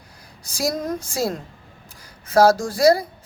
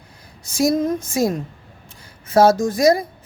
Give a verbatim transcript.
scene scene সাদুজের